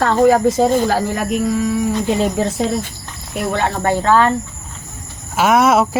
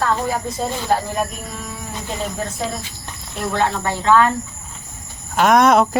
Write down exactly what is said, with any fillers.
kahoy abi sir, wala nilaging deliver sir. Kaya wala na bayran. Ah, okay.